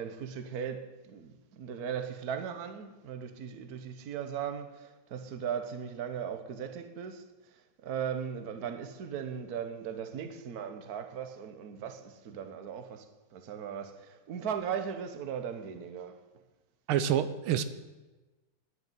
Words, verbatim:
Ein Frühstück hält relativ lange an, durch die, durch die Chiasamen, dass du da ziemlich lange auch gesättigt bist. Ähm, wann isst du denn dann, dann das nächste Mal am Tag was und, und was isst du dann? Also auch was, was, sagen wir, was Umfangreicheres oder dann weniger? Also es